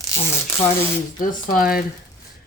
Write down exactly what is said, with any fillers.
I'm going to try to use this side